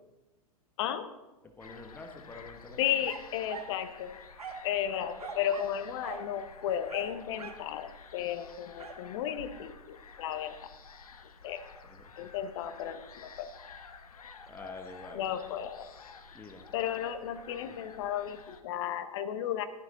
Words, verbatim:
¿Ah? ¿Te pones el brazo para aguantar la Sí, exacto. El brazo, pero con almohada no puedo. He intentado, pero es muy difícil, la verdad. He intentado, pero no, no puedo. Vale, vale. No puedo. Mira. Pero no, no tienes pensado visitar algún lugar